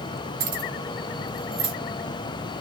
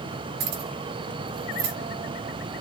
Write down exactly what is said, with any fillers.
(no speech)